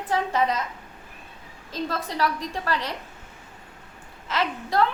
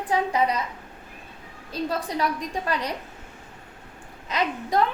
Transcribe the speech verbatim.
চান তারা ইনবক্সে নক দিতে পারেন। একদম